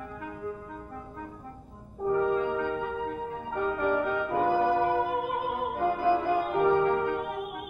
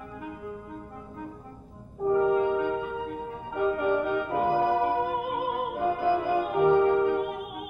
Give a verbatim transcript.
(no speech)